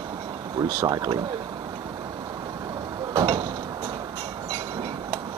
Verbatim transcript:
recycling.